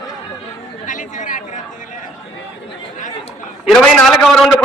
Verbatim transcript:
ఇరవై నాలుగవ రౌండ్